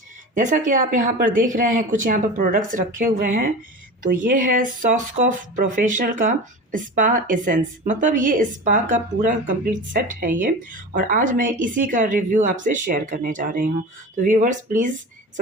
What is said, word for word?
जैसा कि आप यहाँ पर देख रहे हैं, कुछ यहाँ पर प्रोडक्ट्स रखे हुए हैं। तो ये है सॉस्कॉफ प्रोफेशनल का स्पा एसेंस, मतलब ये स्पा का पूरा कंप्लीट सेट है ये, और आज मैं इसी का रिव्यू आपसे शेयर करने जा रही हूँ। तो व्यूअर्स प्लीज़